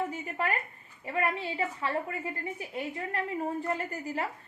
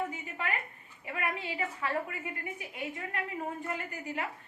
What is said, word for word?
দিতে পারেন। এবার আমি এটা ভালো করে ঘেটে নিয়েছি, এই জন্য আমি নুন জলেতে দিলাম।